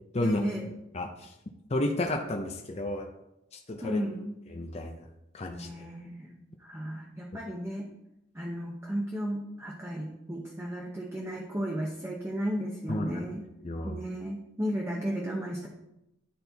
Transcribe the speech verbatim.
どんなのか撮りたかったんですけど、ちょっと撮れないみたいな感じで。はあ、やっぱりね、あの環境破壊につながるといけない行為はしちゃいけないんですよね。ね、見るだけで我慢した